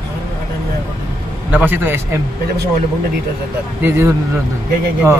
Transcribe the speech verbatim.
Labas ito, S M. Pwede mo sa mga lubog na dito sa dot. Dito, dito, dito. Yan, yan, yan.